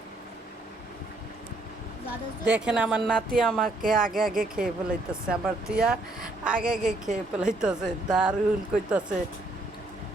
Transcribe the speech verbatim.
দেখেন আমার নাতি আমাকে আগে আগে খেয়ে ফেলাইতেছে, আবার টিয়া আগে আগে খেয়ে ফেলাইতেছে, দারুণ কইতেছে।